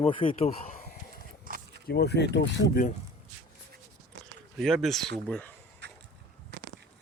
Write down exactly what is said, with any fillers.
Тимофей-то, Тимофей-то в шубе, я без шубы.